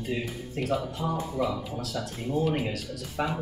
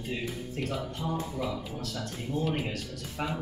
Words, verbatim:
Do things like the park run on a Saturday morning as, as a family.